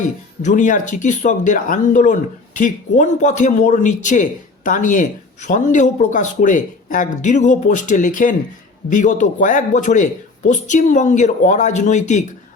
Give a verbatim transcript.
junior চিকিৎসকদের আন্দোলন ঠিক কোন পথে মোড় নিচ্ছে তা নিয়ে সন্দেহ প্রকাশ করে এক দীর্ঘ পোস্টে লেখেন, বিগত কয়েক বছরে পশ্চিমবঙ্গের অরাজনৈতিক